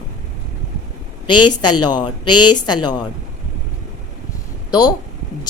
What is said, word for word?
Praise the Lord, praise the Lord. तो